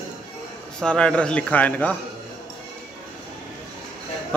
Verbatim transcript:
सारा एड्रेस लिखा है इनका।